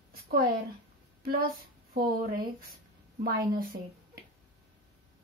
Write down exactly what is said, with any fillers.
square plus four x minus eight.